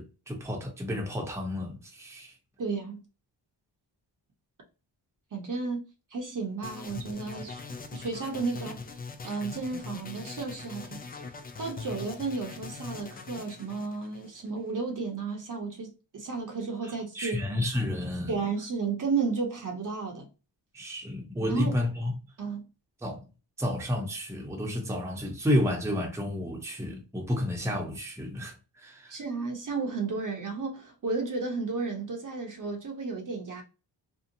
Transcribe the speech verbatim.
就泡汤就变成泡汤了。对呀，反正还行吧，我觉得学校的那个嗯、呃健身房的设施还挺好。到九月份有时候下了课，什么什么五六点呐、下午去下了课之后再去，全是人。全是人，根本就排不到的。是我然后，一般都嗯，早早上去，我都是早上去，最晚最晚中午去，我不可能下午去。是啊，下午很多人，然后我又觉得很多人都在的时候就会有一点压。